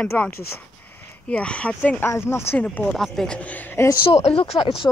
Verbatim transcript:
branches. Yeah, I think I've not seen a board that big, and it's so. It looks like it's so.